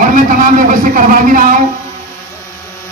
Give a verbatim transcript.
और मैं तमाम लोगों से करवा भी रहा हूं।